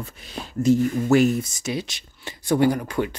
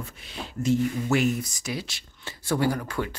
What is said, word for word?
the wave stitch. So we're going to put